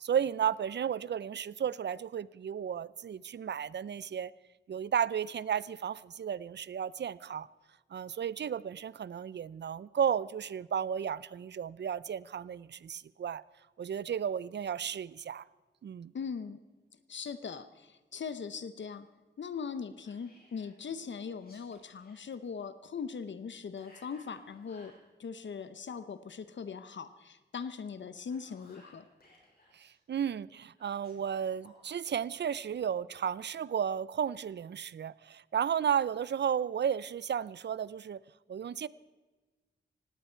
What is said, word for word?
所以呢，本身我这个零食做出来就会比我自己去买的那些有一大堆添加剂、防腐剂的零食要健康。嗯，所以这个本身可能也能够就是帮我养成一种比较健康的饮食习惯，我觉得这个我一定要试一下。嗯。嗯，是的，确实是这样。那么你平你之前有没有尝试过控制零食的方法，然后就是效果不是特别好，当时你的心情如何？嗯，呃，我之前确实有尝试过控制零食，然后呢，有的时候我也是像你说的，就是我用戒